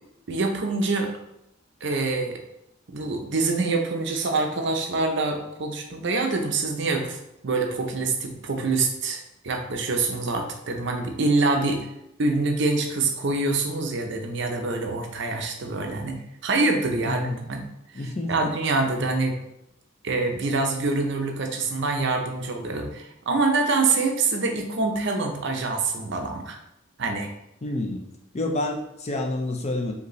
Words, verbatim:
Yapımcı, e, bu dizinin yapımcısı arkadaşlarla konuştuğumda ya dedim siz niye böyle popülist popülist yaklaşıyorsunuz artık dedim. Hani bir, illa bir ünlü genç kız koyuyorsunuz ya dedim ya da böyle orta yaşlı böyle hani hayırdır yani dedim. Hani, ya dünyada da hani e, biraz görünürlük açısından yardımcı oluyor. Ama nedense hepsi de Icon Talent ajansından ama. Hani Hmm. Yo, ben şey anlamında söylemedim.